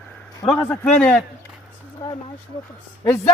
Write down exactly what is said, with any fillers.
رخصك فين يا ابني؟ معيش رخص. ازاي؟